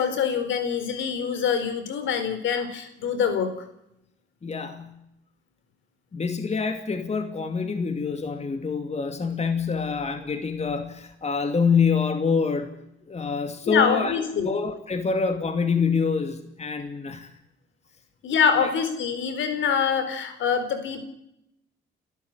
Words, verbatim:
Also, you can easily use a YouTube and you can do the work. Yeah. Basically, I prefer comedy videos on YouTube. Uh, sometimes uh, I'm getting uh, uh, lonely or bored, uh, Yeah, so I obviously. go prefer uh, comedy videos. And Yeah, I obviously. Even uh, uh, the people